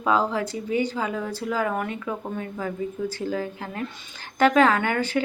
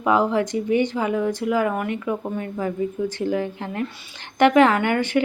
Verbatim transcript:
পাও ভাজি বেশ ভালো হয়েছিল আর অনেক রকমের বারবিকিউ ছিল এখানে। তারপর আনারসের